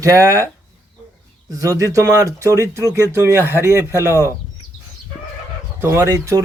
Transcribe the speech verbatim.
এটা যদি তোমার চরিত্রকে তুমি হারিয়ে ফেলো, তোমার এই